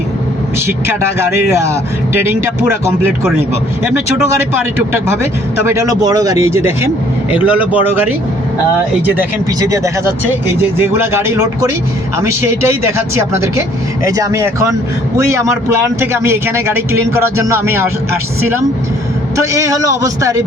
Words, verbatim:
শিক্ষাটা গাড়ির ট্রেনিংটা পুরো কমপ্লিট করে নিব। এমনি ছোটো গাড়ি পারি টুকটাকভাবে, তবে এটা হলো বড় গাড়ি। এই যে দেখেন এগুলো হলো বড় গাড়ি। এই যে দেখেন পিছিয়ে দিয়ে দেখা যাচ্ছে এই যে যেগুলো গাড়ি লোড করি আমি সেইটাই দেখাচ্ছি আপনাদেরকে। এই যে আমি এখন ওই আমার প্ল্যান থেকে আমি এখানে গাড়ি ক্লিন করার জন্য আমি আসছিলাম। তো এই হলো অবস্থা।